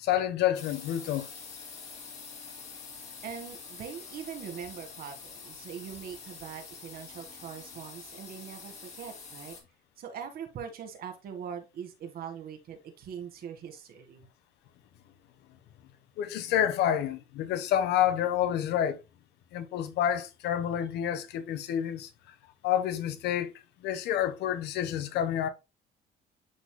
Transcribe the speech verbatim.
Silent judgment, brutal. And they even remember patterns. You make a bad financial choice once and they never forget, right? So every purchase afterward is evaluated against your history. Which is terrifying because somehow they're always right. Impulse buys, terrible ideas, skipping savings, obvious mistake. They see our poor decisions coming out.